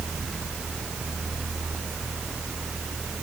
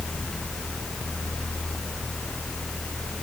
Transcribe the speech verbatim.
(no speech)